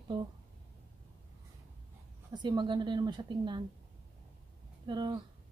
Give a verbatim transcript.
to. Kasi maganda rin naman siya tingnan. Pero